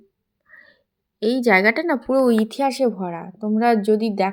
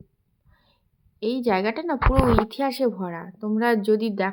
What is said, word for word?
এই জায়গাটা না পুরো ইতিহাসে ভরা। তোমরা যদি দেখো